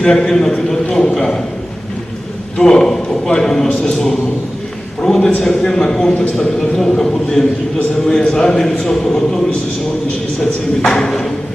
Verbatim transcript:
Активна підготовка до опалювального сезону. Проводиться активна комплексна підготовка будинків до зими. Загальний відсоток готовності сьогодні шістдесят сім відсотків.